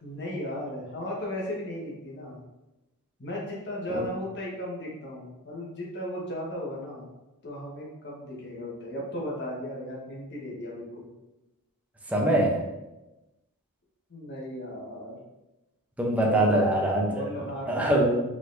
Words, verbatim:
नहीं यार, हवा तो वैसे भी नहीं दिखती ना। मैं जितना ज्यादा हूँ उतना ही कम दिखता हूँ, मतलब जितना वो ज्यादा होगा ना तो हमें कम दिखेगा उतना ही। अब तो बता दिया यार, हिंट ही दे दिया बिल्कुल। समय। नहीं यार। तुम बता दो यार बोलो, हार मान लो। आंसर।